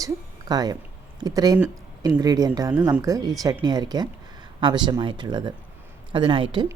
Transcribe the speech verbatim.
കായം. ഇത്രയും ഇൻഗ്രീഡിയൻ്റാണ് നമുക്ക് ഈ ചട്നി അരയ്ക്കാൻ ആവശ്യമായിട്ടുള്ളത്. അതിനായിട്ട്